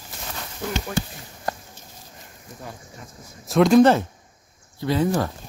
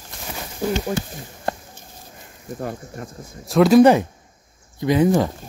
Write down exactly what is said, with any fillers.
छोड़ दिम दाई कि भ्याइदिनु